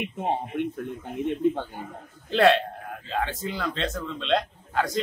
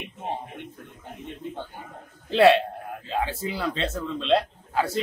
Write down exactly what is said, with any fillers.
அப்படின்னு சொல்லியிருக்காங்க. இது எப்படி பாக்குறீங்க? இல்ல அரசியல் நான் பேச விரும்பல. அரசியல்